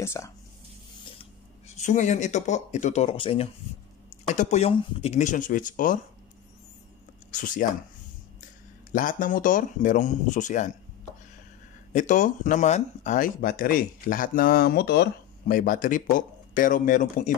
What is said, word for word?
Yes, ah. So ngayon ito po, ituturo ko sa inyo. Ito po yung ignition switch or susian. Lahat ng motor merong susian. Ito naman ay battery. Lahat ng motor may battery po, pero meron pong